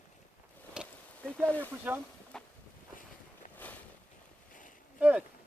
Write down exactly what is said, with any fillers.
Teker yapacağım. Evet.